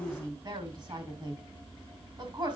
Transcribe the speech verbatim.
very decidedly. Of course,